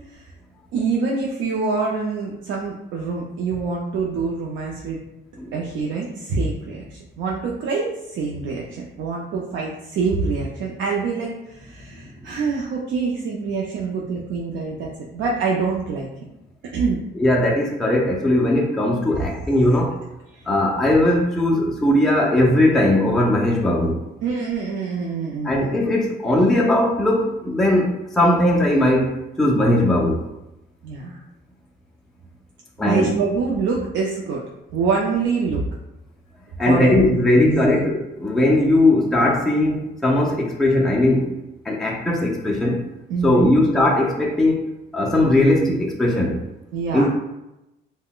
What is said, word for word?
Even if you are in some room, you want to do romance with a heroine, same reaction. Want to cry, same reaction. Want to fight, same reaction. I'll be like, okay, same reaction, good looking guy, that's it. But I don't like him. Yeah, that is correct. Actually, when it comes to acting, you know, uh, I will choose Surya every time over Mahesh Babu. Mm-mm-mm-mm-mm. And if it's only about look, then sometimes I might choose Mahesh Babu. Yeah. Mahesh And Babu look is good. Only look. and that For is very correct when you start seeing someone's expression. I mean, an actor's expression. So Mhm. you start expecting uh, some realistic expression. Yeah. In